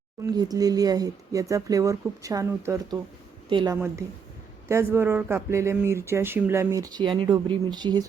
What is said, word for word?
घेतलेली आहेत, याचा फ्लेवर खूप छान उतरतो तेलामध्ये। त्याचबरोबर कापलेल्या मिरच्या, शिमला मिरची आणि ढोबरी मिरची हे